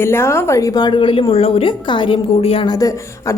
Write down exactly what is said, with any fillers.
എല്ലാ വഴിപാടുകളിലുമുള്ള ഒരു കാര്യം കൂടിയാണത്.